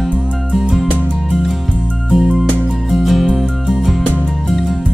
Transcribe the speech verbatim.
(no speech)